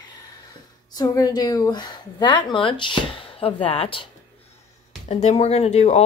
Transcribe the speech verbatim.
So we're going to do that much of that. And then we're going to do all